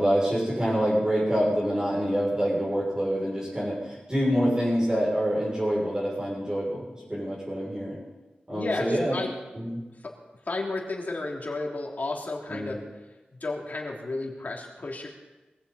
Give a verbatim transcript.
It's just to kind of like break up the monotony of like the workload and just kind of do more things that are enjoyable, that I find enjoyable. It's pretty much what I'm hearing. Um, Yeah, so just yeah. find Mhm. f- find more things that are enjoyable. Also, kind of Mhm. don't kind of really press push